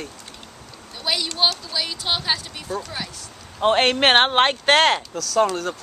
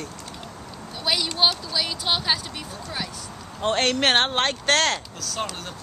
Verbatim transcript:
The way you walk, the way you talk has to be for Christ. Oh, amen. I like that. The song is a